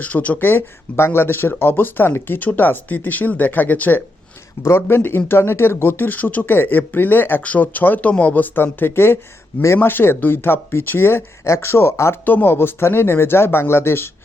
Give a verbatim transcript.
সূচকে বাংলাদেশের অবস্থান কিছুটা স্থিতিশীল দেখা গেছে। ব্রডব্যান্ড ইন্টারনেটের গতির সূচকে এপ্রিলে একশো ছয়তম অবস্থান থেকে মে মাসে দুই ধাপ পিছিয়ে একশো আটতম অবস্থানে নেমে যায় বাংলাদেশ।